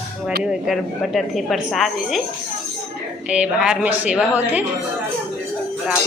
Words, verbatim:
हमारी वगैरह बटर थे प्रसाद ये बाहर में सेवा होते।